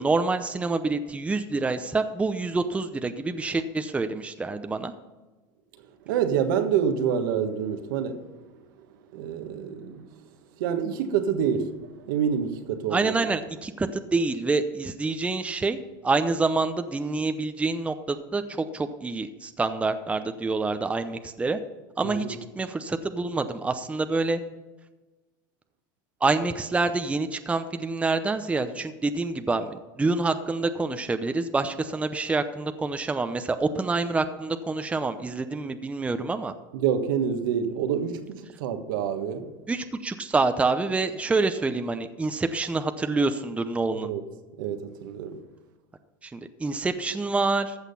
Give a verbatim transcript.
Normal sinema bileti yüz liraysa bu yüz otuz lira gibi bir şey söylemişlerdi bana. Evet ya, ben de o civarlarda duymuştum. Hani e, yani iki katı değil. Eminim iki katı oldu. Aynen aynen iki katı değil ve izleyeceğin şey aynı zamanda dinleyebileceğin noktada da çok çok iyi standartlarda diyorlardı IMAX'lere. Ama hiç gitme fırsatı bulmadım. Aslında böyle IMAX'lerde yeni çıkan filmlerden ziyade, çünkü dediğim gibi abi Dune hakkında konuşabiliriz. Başka sana bir şey hakkında konuşamam. Mesela Oppenheimer hakkında konuşamam. İzledim mi bilmiyorum ama. Yok henüz değil. O da üç buçuk saat be abi. üç buçuk saat abi ve şöyle söyleyeyim, hani Inception'ı hatırlıyorsundur Nolan'ın. Evet, evet hatırlıyorum. Şimdi Inception var.